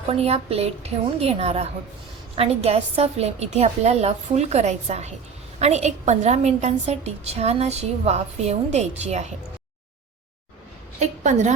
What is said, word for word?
आपण या प्लेट ठेवून घेणार आहोत आणि गॅसचा फ्लेम इथे आपल्याला फुल करायचा आहे आणि एक पंधरा मिनिटांसाठी छान अशी वाफ येऊन द्यायची आहे। एक पंधरा